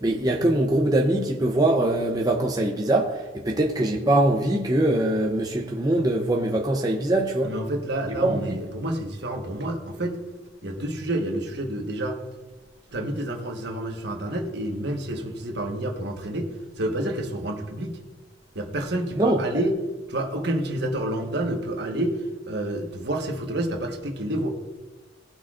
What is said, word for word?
Mais il n'y a que mon groupe d'amis qui peut voir euh, mes vacances à Ibiza. Et peut-être que j'ai pas envie que euh, monsieur tout le monde voit mes vacances à Ibiza, tu vois. Mais en fait, là, là on est, pour moi, c'est différent. Pour moi, en fait, il y a deux sujets. Il y a le sujet de, déjà, tu as mis des informations sur Internet, et même si elles sont utilisées par une I A pour l'entraîner, ça ne veut pas dire qu'elles sont rendues publiques. Il n'y a personne qui peut non. aller, tu vois, aucun utilisateur lambda ne peut aller euh, voir ces photos-là si tu n'as pas accepté qu'il les voit.